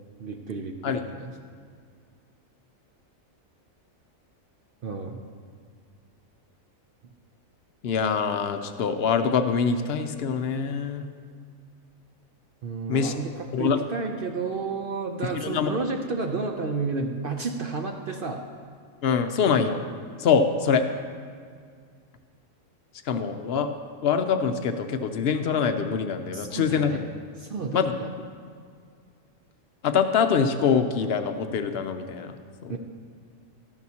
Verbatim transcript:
びっくりびっくり。あり。うん。いやー、ちょっとワールドカップ見に行きたいですけどね。うん、ワール飯、ドカップ行きたいけど、だそのプロジェクトがどのタイミングでバチッとハマってさ、うん、そうなんよ。そう、それ。しかもワ、ワールドカップのチケット結構事前に取らないと無理なんで、抽選だけど。そうだ、まず、当たった後に飛行機だの、ホテルだのみたいな。そう